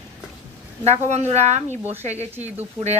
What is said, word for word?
দেখো বন্ধুরা, আমি বসে গেছি দুপুরে